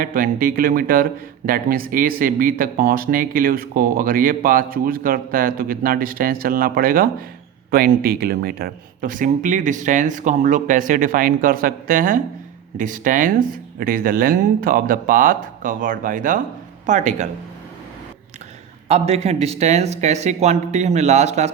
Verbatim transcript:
Twenty kilometre, that means ए से B तक पहुंचने के लिए उसको अगर ये पाथ चूज करता है तो कितना डिस्टेंस चलना पड़ेगा, ट्वेंटी किलोमीटर। तो सिंपली डिस्टेंस को हम लोग कैसे डिफाइन कर सकते हैं, distance it is the length of the path covered by the particle. अब देखें डिस्टेंस कैसी क्वांटिटी हमने लास्ट क्लास